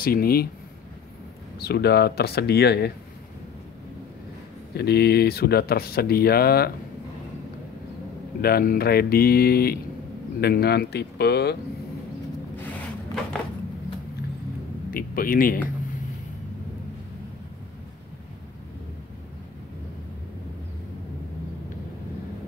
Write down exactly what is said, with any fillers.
Sini sudah tersedia ya, jadi sudah tersedia dan ready dengan tipe tipe ini ya.